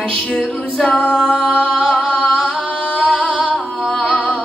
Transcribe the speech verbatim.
My shoes off.